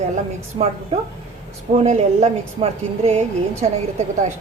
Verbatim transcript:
ಎಲ್ಲ ಮಿಕ್ಸ್ ಮಾಡಿಬಿಟ್ಟು ಸ್ಪೂನಲ್ಲಿ ಎಲ್ಲ ಮಿಕ್ಸ್ ಮಾಡಿ ತಿಂದರೆ ಏನು ಚೆನ್ನಾಗಿರುತ್ತೆ ಗೊತ್ತಾ.